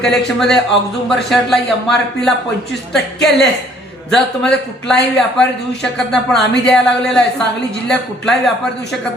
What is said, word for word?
Collection मध्ये ऑक्झुंबर शर्टला MRP ला पंचवीस टक्के लेस. जर तुम्हाला कुठलाही व्यापारी देऊ शकत नाही, पण आम्ही द्यायला लागलेला आहे. सांगली जिल्ह्यात कुठलाही व्यापारी देऊ शकत